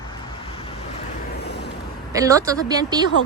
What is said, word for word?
เป็นรถจดทะเบียนปีหก